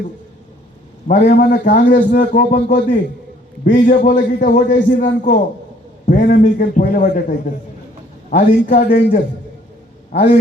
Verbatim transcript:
మరి ఏమన్నా కాంగ్రెస్ మీద కోపం కొద్దీ బీజేపీ వాళ్ళకి గిట్ట ఓటేసిండ్రు అనుకో పేన మీకెళ్ళి పొయ్యిల పడ్డట్టు అవుతుంది. అది ఇంకా డేంజర్. అది